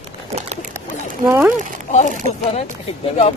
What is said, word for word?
Hah? Al sana.